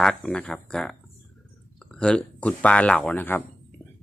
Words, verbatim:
พักนะครับก็คือคุณปลาเหล่านะครับ